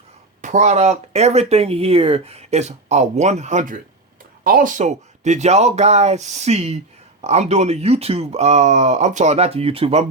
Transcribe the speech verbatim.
product, everything here is a one hundred. Also, did y'all guys see, I'm doing the YouTube, uh, I'm sorry, not the YouTube, I'm